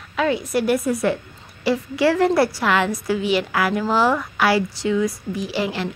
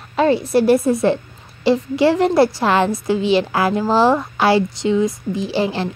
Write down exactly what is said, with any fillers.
Alright, so this is it. If given the chance to be an animal, I'd choose being an